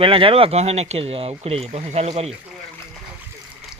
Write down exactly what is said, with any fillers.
પેલા જારવા ઘા નાખીએ ઉકળી જાય પછી ચાલુ કરીએ